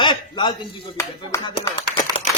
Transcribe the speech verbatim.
लाल टिंडी को भी घर पे बिठा देना।